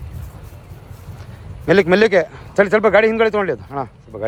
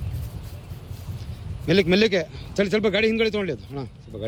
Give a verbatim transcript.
ಮೆಲ್ಲಿಗೆ ಮೆಲ್ಲಿಗೆ ಚಳಿ ಸ್ವಲ್ಪ ಗಾಡಿ ಹಿಂದ್ಗಡೆ ತೊಗೊಳ್ಳಿ ಅದು ಅಣ್ಣ ಸ್ವಲ್ಪ ಗಾಡಿ